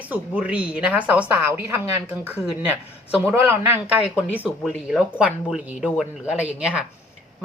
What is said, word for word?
สูบบุหรี่นะคะสาวๆที่ทำงานกลางคืนเนี่ยสมมุติว่าเรานั่งใกล้คนที่สูบบุหรี่แล้วควันบุหรี่โดนหรืออะไรอย่างเงี้ยค่ะ